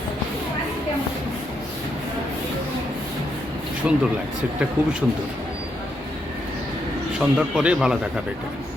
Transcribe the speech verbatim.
সুন্দর লাগছে, এটা খুবই সুন্দর। সন্ধ্যার পরে ভালো দেখাবে এটা।